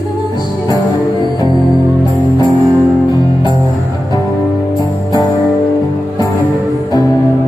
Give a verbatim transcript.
(no speech)